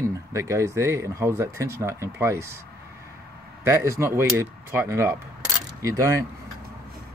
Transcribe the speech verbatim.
that goes there and holds that tensioner in place. That is not where you tighten it up. You don't